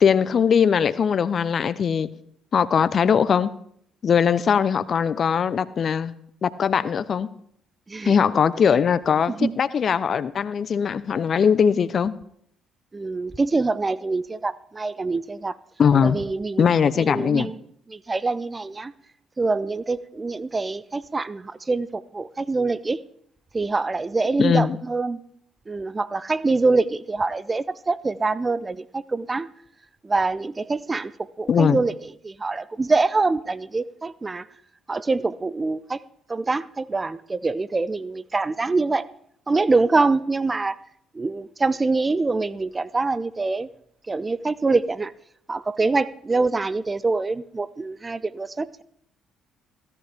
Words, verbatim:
tiền không đi mà lại không được hoàn lại thì họ có thái độ không? Rồi lần sau thì họ còn có đặt đặt qua bạn nữa không? Hay họ có kiểu là có feedback hay là họ đăng lên trên mạng họ nói linh tinh gì không? Ừ, cái trường hợp này thì mình chưa gặp, may là mình chưa gặp. Ừ. Bởi vì mình may là chưa gặp đấy nhỉ. Mình, mình thấy là như này nhá. Thường những cái những cái khách sạn mà họ chuyên phục vụ khách du lịch ý, thì họ lại dễ linh ừ. động hơn. Ừ, hoặc là khách đi du lịch ý, thì họ lại dễ sắp xếp thời gian hơn là những khách công tác. Và những cái khách sạn phục vụ khách ừ. du lịch ý, thì họ lại cũng dễ hơn là những cái khách mà họ chuyên phục vụ khách công tác, khách đoàn, kiểu kiểu như thế. Mình mình cảm giác như vậy, không biết đúng không, nhưng mà trong suy nghĩ của mình mình cảm giác là như thế. Kiểu như khách du lịch chẳng hạn, họ có kế hoạch lâu dài như thế rồi, một hai việc đột xuất